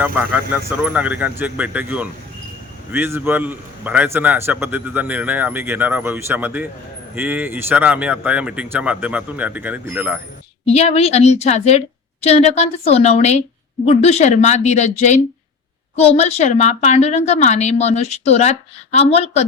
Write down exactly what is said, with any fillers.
या भागातल्या सर्व नागरिकांची एक बैठक घेऊन वीज बिल भरायचं नाही अशा पद्धतीचा निर्णय आम्ही घेणार आहोत भविष्यामध्ये, ही इशारा आम्ही आता या मीटिंगच्या माध्यमातून या ठिकाणी दिलेला आहे। यावेळी अनिल छाजेड, चंद्रकांत सोनवणे, गुड्डू शर्मा, धीरज जैन, कोमल शर्मा, पांडुरंग माने, मनोज तोरात, अमोल